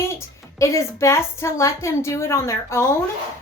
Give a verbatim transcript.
It is best to let them do it on their own